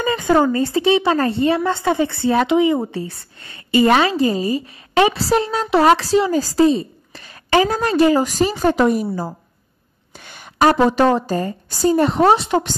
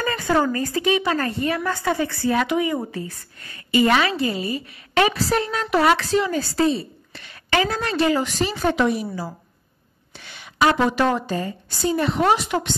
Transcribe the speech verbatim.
ενθρονίστηκε η Παναγία μας στα δεξιά του Υιού της. Οι άγγελοι έψελναν το άξιον εστί, έναν αγγελοσύνθετο ύμνο. Από τότε συνεχώς το